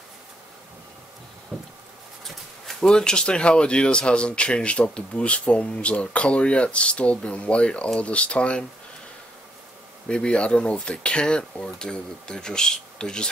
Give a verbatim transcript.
Well, interesting how Adidas hasn't changed up the Boost Foam's uh, color yet. Still been white all this time. Maybe, I don't know if they can't, or they they just they just